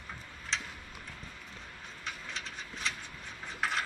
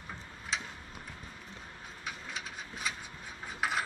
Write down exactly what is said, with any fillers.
(no speech)